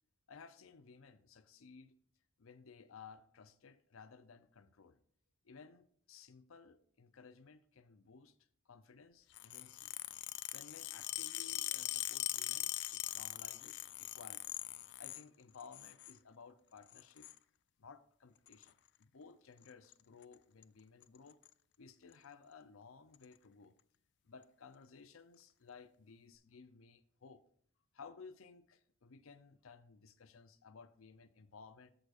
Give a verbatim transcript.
I have seen women succeed when they are trusted rather than controlled. Even simple encouragement can boost confidence immensely. When men actively uh, support women, it normalizes equality. I think empowerment is about partnership, not competition. Both genders grow when women grow. We still have a long way to go. But conversations like these give me hope. How do you think we can turn discussions about women empowerment